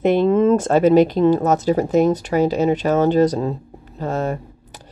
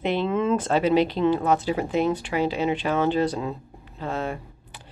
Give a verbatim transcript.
things. I've been making lots of different things, trying to enter challenges and uh,